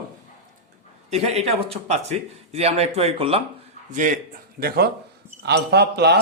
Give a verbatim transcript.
এখানে এটা হচ্ছে পাচ্ছি যে আমরা একটু আগে করলাম যে দেখো আলফা প্লাস